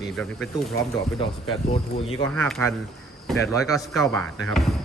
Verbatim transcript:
นี่แบบนี้เป็นตู้พร้อมดอกเป็นดอกสิบแปดตัวทูอย่างนี้ก็ ห้าพันแปดร้อยเก้าสิบเก้า บาทนะครับ